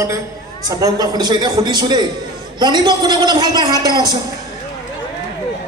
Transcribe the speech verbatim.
চাপৰ কৰা শুনিছো এতিয়া সুধিছো দেই মণিপুৰ কোনে কোনে ভাল পায় হাত ডাঙৰকচোন